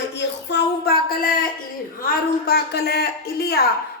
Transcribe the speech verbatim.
இஹ்ஃபாவும் பார்க்கல, இல்ஹாரும் பார்க்கல இல்லையா?